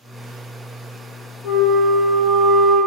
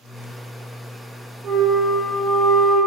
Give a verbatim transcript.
(no speech)